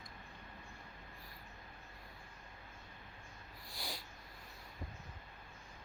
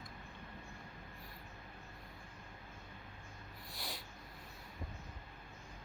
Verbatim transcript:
(no speech)